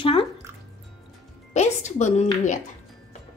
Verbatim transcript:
छान पेस्ट बनवून घेऊयात।